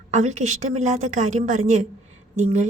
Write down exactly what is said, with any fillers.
അവൾക്ക് ഇഷ്ടമില്ലാത്ത കാര്യം പറഞ്ഞ് നിങ്ങൾ